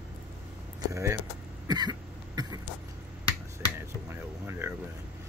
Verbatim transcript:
Okay. I say it's only one there, but